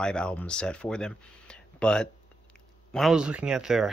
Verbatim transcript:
five album set for them. But when I was looking at their